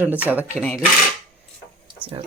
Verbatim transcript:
ചതക്കണേൽ ചേർത്ത്